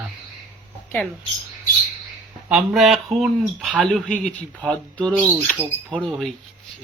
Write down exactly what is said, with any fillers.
কেন? আমরা এখন ভালো হয়ে গেছি, ভদ্র সভ্যর হয়ে গেছি।